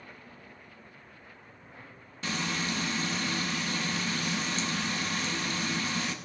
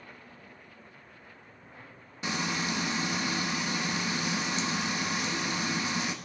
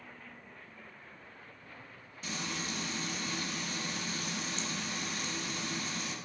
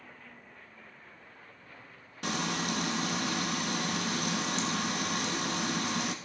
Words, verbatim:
(no speech)